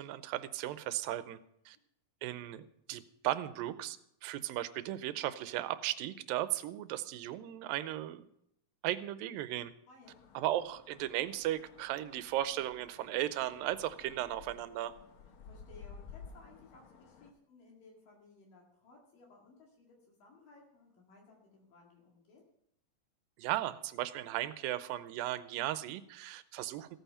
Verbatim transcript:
an Tradition festhalten. In die Buddenbrooks führt zum Beispiel der wirtschaftliche Abstieg dazu, dass die Jungen eine eigene Wege gehen. Aber auch in The Namesake prallen die Vorstellungen von Eltern als auch Kindern aufeinander. Ja, zum Beispiel in Heimkehr von Yaa Gyasi versuchen